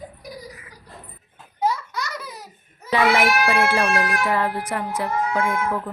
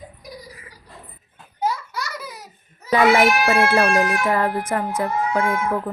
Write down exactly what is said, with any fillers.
light parade लावलेली, तर आजूच आमच्या परेड बघून